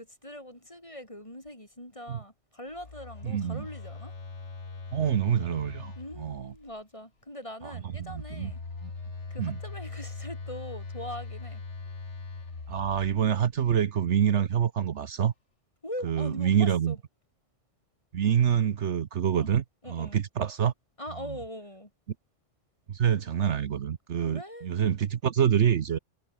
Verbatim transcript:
지드래곤 특유의 그 음색이 진짜 발라드랑 너무 음. 잘 어울리지 않아? 어 너무 잘 어울려. 음, 어. 맞아. 근데 나는 아, 예전에 그 음. 하트브레이크 시절도 좋아하긴 해. 아 이번에 하트브레이크 윙이랑 협업한 거 봤어? 오? 그 아, 못 윙이라고 봤어. 윙은 그 어, 그거거든. 어, 어 어. 비트박서. 아, 어, 어. 어. 요새 장난 아니거든. 그래? 그 요새 비트박서들이 이제